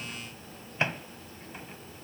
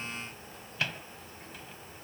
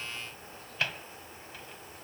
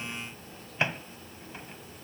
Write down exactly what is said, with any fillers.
(no speech)